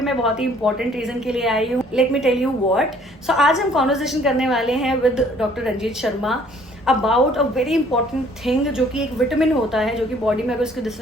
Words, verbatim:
मैं बहुत ही important reason के लिए आई हूँ। Let me tell you what. सो आज हम कॉन्वर्सेशन करने वाले हैं with doctor Ranjit Sharma about a very important thing, जो कि एक विटामिन होता है जो कि बॉडी में अगर उसकी